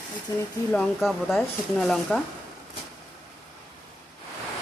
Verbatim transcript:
এখানে কি লঙ্কা বোধহয় শুকনো লঙ্কা